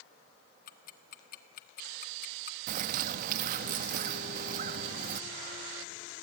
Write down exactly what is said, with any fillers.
(no speech)